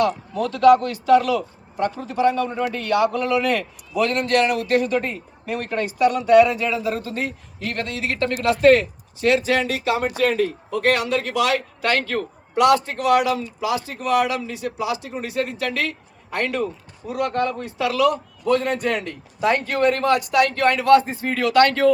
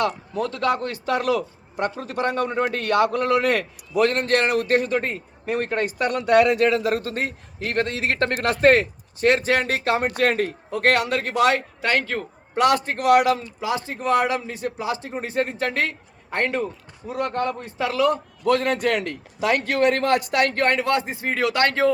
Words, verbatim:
మోతుకాకు ఇస్తార్లో ప్రకృతి పరంగా ఉన్నటువంటి ఈ ఆకులలోనే భోజనం చేయాలనే ఉద్దేశంతో మేము ఇక్కడ ఇస్తార్లను తయారు చేయడం జరుగుతుంది. ఈ ఇది గిట్ట మీకు నచ్చితే షేర్ చేయండి, కామెంట్ చేయండి. ఓకే, అందరికీ బాయ్, థ్యాంక్ యూ. ప్లాస్టిక్ వాడడం ప్లాస్టిక్ వాడడం నిషే ప్లాస్టిక్ను నిషేధించండి అండ్ పూర్వకాలపు ఇస్తార్లో భోజనం చేయండి. Thank you very much. Thank you and watch this video. Thank you.